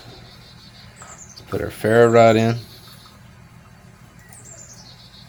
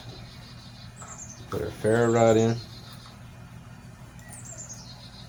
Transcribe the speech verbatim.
Put our ferro rod in.